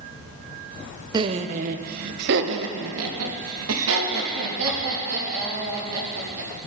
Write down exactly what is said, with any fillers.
(no speech)